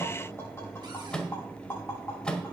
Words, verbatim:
(no speech)